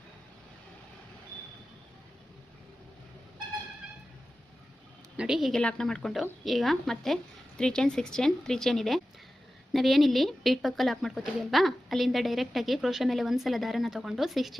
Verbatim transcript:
ನೋಡಿ ಹೀಗೆ ಲಾಕ್ನ ಮಾಡಿಕೊಂಡು ಈಗ ಮತ್ತೆ three chain six chain three chain ಇದೆ. ನಾವೇನಿಲ್ಲಿ ಬೀಟ್ ಪಕ್ಕ ಲಾಕ್ ಮಾಡ್ಕೋತೀವಿ ಅಲ್ವಾ, ಅಲ್ಲಿಂದ ಡೈರೆಕ್ಟಾಗಿ ಕ್ರೋಶೆ ಮೇಲೆ ಒಂದು ಸಲ ದಾರನ ತೊಗೊಂಡು ಸಿಕ್ಸ್